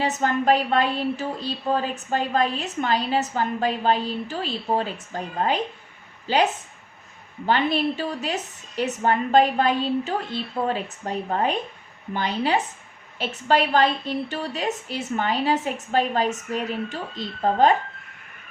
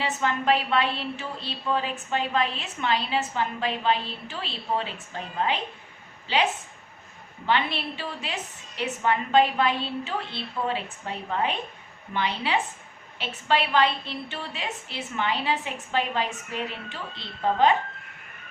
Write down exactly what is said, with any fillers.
minus one by y into e power x by y is minus one by y into e power x by y plus one into this is one by y into e power x by y minus x by y into this is minus x by y square into e power